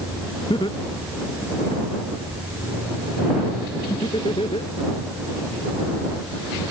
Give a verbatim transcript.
(no speech)